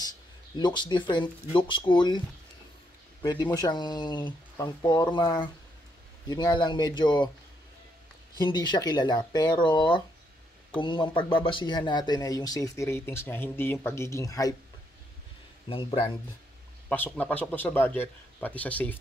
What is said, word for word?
looks different, looks cool. Pwede mo siyang pang-forma. Yun nga lang, medyo hindi siya kilala. Pero kung ang pagbabasihan natin ay yung safety ratings niya, hindi yung pagiging hype ng brand. Pasok na pasok to sa budget, pati sa safety.